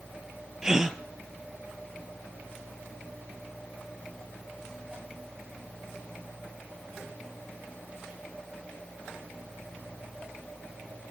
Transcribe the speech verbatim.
(no speech)